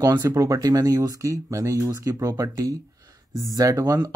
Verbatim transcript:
कौन सी प्रॉपर्टी मैंने यूज की, मैंने यूज की प्रॉपर्टी जेड वन